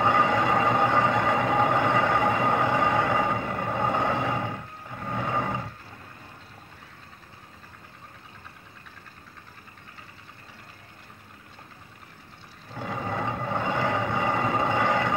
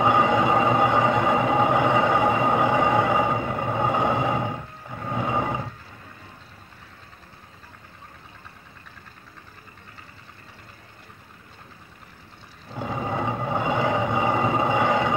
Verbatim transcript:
(no speech)